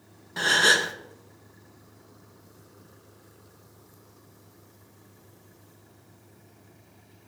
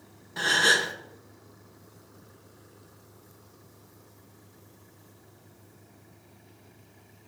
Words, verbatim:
(no speech)